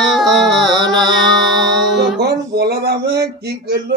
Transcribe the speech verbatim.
তখন বলরামে কি করলো,